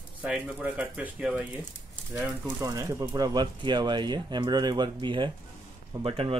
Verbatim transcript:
side में पूरा cut paste किया हुआ है, ये इलेवन टू टोन है, पूरा वर्क किया हुआ है, ये एम्ब्रॉयडरी वर्क भी है और बटन वर्क